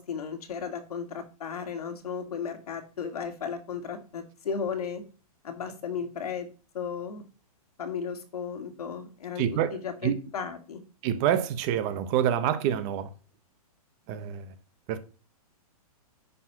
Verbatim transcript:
costi, non c'era da contrattare, non sono quei mercati dove vai e fai la contrattazione, abbassami il prezzo, fammi lo sconto, eran Sì, tutti que già i pezzati. i prezzi c'erano, quello della macchina no. Ehm, per